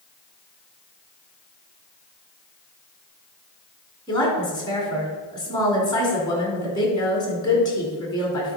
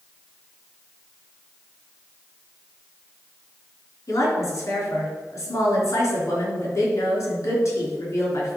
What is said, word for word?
He liked Missus Fairford, a small, incisive woman with a big nose and good teeth revealed by